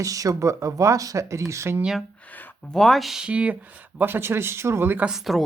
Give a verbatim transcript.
щоб ваше рішення, ваші, ваша чересчур велика строгість,